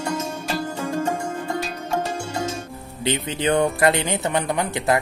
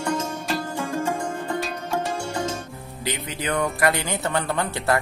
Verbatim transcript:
Di video kali ini teman-teman kita